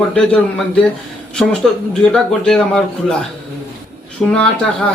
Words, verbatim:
গডরেজের মধ্যে সমস্ত দুইটা গডরেজ আমার খোলা, সোনা টাকা